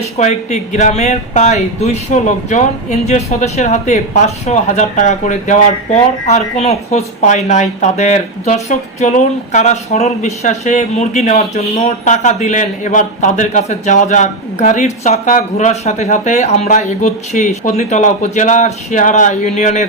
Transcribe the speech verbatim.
বেশ কয়েকটি গ্রামের প্রায় দুইশো লোকজন এনজিও সদস্যের হাতে পাঁচশো হাজার টাকা করে দেওয়ার পর আর কোনো খোঁজ পায় নাই তাদের। দর্শক চলুন কারা সরল বিশ্বাসে মুরগি নেওয়ার জন্য টাকা দিলেন এবার তাদের কাছে যাওয়া যাক। গাড়ির চাকা ঘোরার সাথে সাথে আমরা এগোচ্ছি পত্নীতলা উপজেলার শিহারা ইউনিয়নের